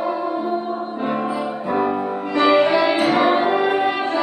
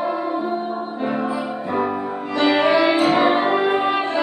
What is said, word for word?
(no speech)